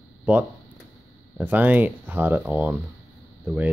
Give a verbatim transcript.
But if I had it on the way